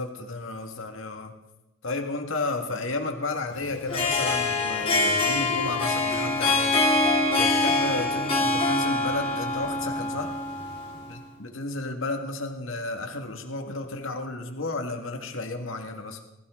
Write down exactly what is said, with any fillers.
بالظبط، ده اللي انا قصدي عليه. اه طيب، وانت في ايامك بقى العادية كده مثلا، يوم الجمعة مثلا بيعدي عليك، بتحب تنزل البلد؟ انت واخد سكن صح؟ بت- بتنزل البلد مثلا آه، اخر الاسبوع وكده وترجع اول الاسبوع، ولا مالكش في ايام معينة مثلا؟